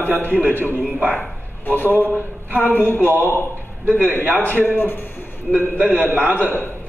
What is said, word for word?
大家听了就明白。我说他如果那个牙签那那个拿着。